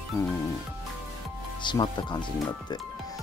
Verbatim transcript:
うん、締まった感じになって